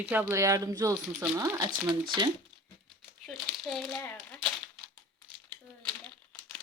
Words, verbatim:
Öykü abla yardımcı olsun sana açman için. Şu şeyler var. Şöyle.